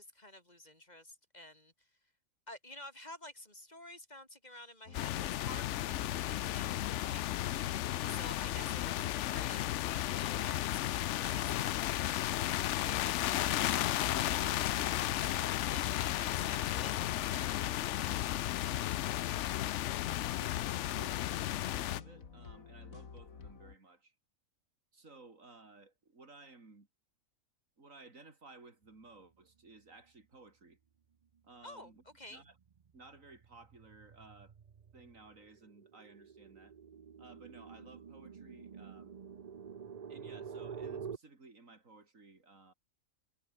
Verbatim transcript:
just kind of lose interest. And, uh, you know, I've had like some stories bouncing around in my head. Um, and I love both of them very much. So uh, what I am, what I identify with the most is actually poetry. Um, oh, okay. Not, not a very popular uh, thing nowadays, and I understand that. Uh, but no, I love poetry. Um, and yeah, so and specifically in my poetry, uh,